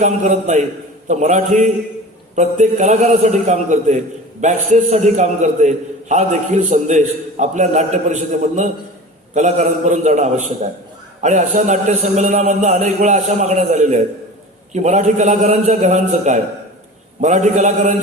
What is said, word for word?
काम करत नाही तर मराठी प्रत्येक कलाकारासाठी काम करते, बॅकस्टेजसाठी काम करते. हा देखील संदेश आपल्या नाट्य परिषदेमधनं कलाकारांपर्यंत जाणं आवश्यक आहे. आणि अशा नाट्य संमेलनामधनं अनेक वेळा अशा मागण्या झालेल्या आहेत की मराठी कलाकारांच्या घरांचं काय, मराठी कलाकारांची